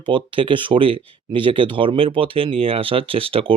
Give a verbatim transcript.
পথ থেকে সরে নিজেকে ধর্মের পথে নিয়ে আসার চেষ্টা করুন।